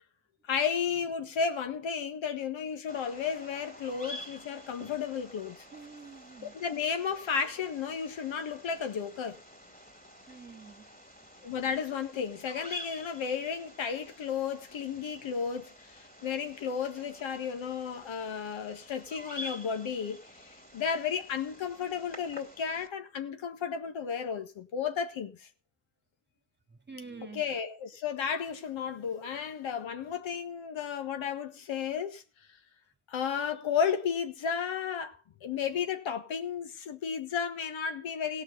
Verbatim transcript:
I would say one thing that you know you should always wear clothes which are comfortable clothes. In the name of fashion, no, you should not look like a joker. Hmm. But that is one thing. Second thing is, you know, wearing tight clothes, clingy clothes, wearing clothes which are, you know, uh, stretching on your body. They are very uncomfortable to look at and uncomfortable to wear also. Both the things. Hmm. Okay, so that you should not do. And uh, one more thing, uh, what I would say is, uh, cold pizza. Maybe the toppings pizza may not be very